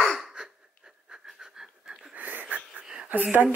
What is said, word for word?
Also dann